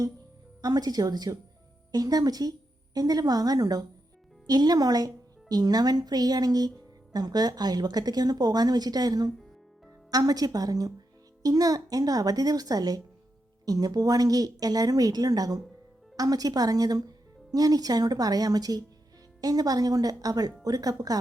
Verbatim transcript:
അമ്മച്ചി ചോദിച്ചു. എന്താ അമ്മച്ചി, എന്തെങ്കിലും വാങ്ങാനുണ്ടോ? ഇല്ല മോളെ, ഇന്നവൻ ഫ്രീ ആണെങ്കിൽ നമുക്ക് അയൽവക്കത്തേക്ക് ഒന്ന് പോകാമെന്ന് വെച്ചിട്ടായിരുന്നു, അമ്മച്ചി പറഞ്ഞു. ഇന്ന് എന്തോ അവധി ദിവസമല്ലേ, ഇന്ന് പോവുകയാണെങ്കിൽ എല്ലാവരും വീട്ടിലുണ്ടാകും, അമ്മച്ചി പറഞ്ഞതും ഞാൻ ഇച്ചാനോട് പറയാം അമ്മച്ചി എന്ന് പറഞ്ഞുകൊണ്ട് അവൾ ഒരു കപ്പ്